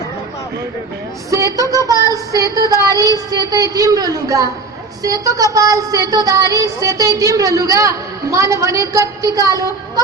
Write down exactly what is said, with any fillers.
सेतो कपाल सेतोदारी सेतै तिम्रो लुगा, सेतो कपाल सेतोदारी सेतै तिम्रो लुगा, मन भने कति कालो